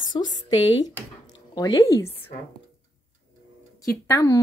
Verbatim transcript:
assustei. Olha isso. Que tamanho.